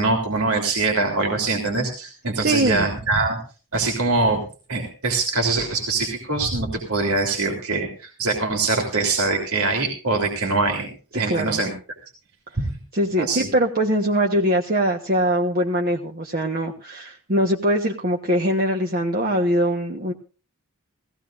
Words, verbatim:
no, como no, él sí era, o algo así, ¿entendés? Entonces Sí, ya, ya así como eh, es, casos específicos, no te podría decir que, o sea, con certeza de que hay o de que no hay sí, gente claro. inocente. Sí, sí, sí, Así. pero pues en su mayoría se ha, se ha dado un buen manejo, o sea, no, no se puede decir como que generalizando ha habido un, un-